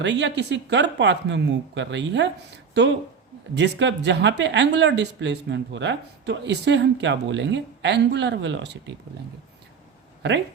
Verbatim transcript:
रही है या किसी कर्व पाथ में मूव कर रही है, तो जिसका जहाँ पे एंगुलर डिस्प्लेसमेंट हो रहा है, तो इसे हम क्या बोलेंगे, एंगुलर वेलोसिटी बोलेंगे, राइट।